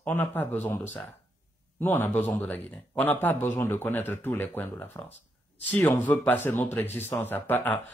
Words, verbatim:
On n'a pas besoin de ça. Nous, on a besoin de la Guinée. On n'a pas besoin de connaître tous les coins de la France. Si on veut passer notre existence à, à,